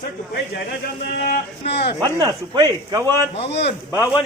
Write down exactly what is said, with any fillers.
रुपये जायला पन्नास रुपये एकावन्न बावन्न